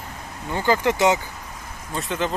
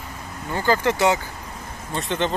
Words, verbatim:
Ну, как-то так. Может, это